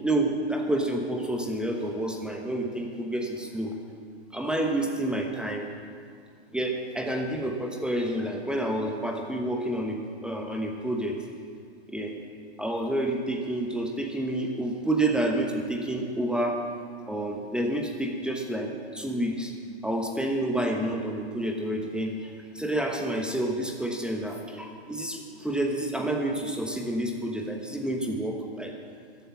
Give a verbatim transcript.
No, that question pops up in a lot of us mind when we think progress is slow. Am I wasting my time? Yeah, I can give a particular reason. Like when I was particularly working on a uh, on a project, yeah, I was already taking. It was taking me a project that was going to be taking over. Um, that's going to take just like two weeks. I was spending over a month on the project already. Then I started asking myself these questions: that is this project? Is, am I going to succeed in this project? Like, is it going to work? Like